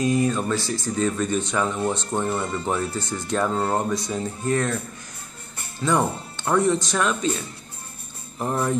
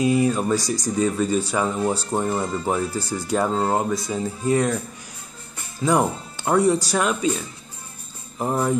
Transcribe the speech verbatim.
of my sixty day video challenge. What's going on, everybody? This is Gavin Robinson here. Now, are you a champion? Are